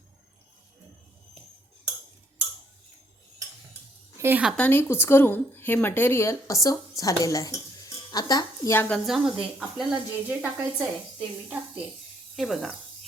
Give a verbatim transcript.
हे हाताने कुचकरून हे मटेरियल असं झालेलं आहे. आता या गंजामध्ये आपल्याला जे जे टाकायचं आहे ते मी टाकते. हे बघा,